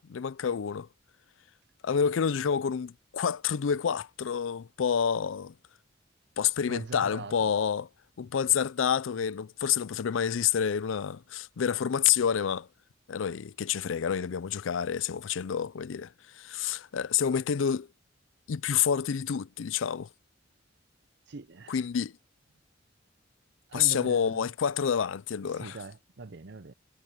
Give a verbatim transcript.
Ne manca uno. A meno che non giochiamo con un quattro due quattro, un po', un po' Un po' sperimentale, un azzardato. po', un po' azzardato, che non- forse non potrebbe mai esistere in una vera formazione, ma a noi che ci frega, noi dobbiamo giocare, stiamo facendo, come dire, eh, stiamo mettendo i più forti di tutti, diciamo. Sì, Quindi allora, passiamo ai quattro davanti, allora. sì, dai, va bene, va bene.